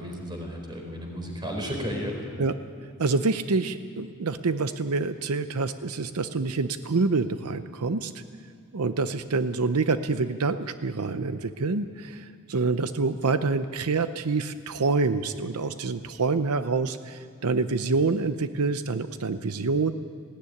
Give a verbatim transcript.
gewesen, sondern hätte irgendwie eine musikalische Karriere. Ja, also wichtig, nach dem, was du mir erzählt hast, ist es, dass du nicht ins Grübeln reinkommst und dass sich dann so negative Gedankenspiralen entwickeln, sondern dass du weiterhin kreativ träumst und aus diesen Träumen heraus deine Vision entwickelst, dann aus deinen Visionen